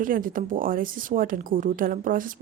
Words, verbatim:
yang ditempuh oleh siswa dan guru dalam proses